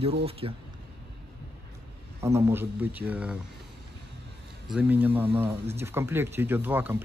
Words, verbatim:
Она может быть заменена на... В комплекте идет два комплекта.